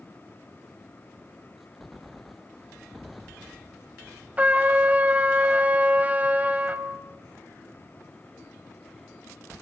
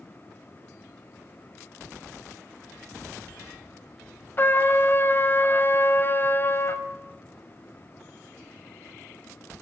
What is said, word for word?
(no speech)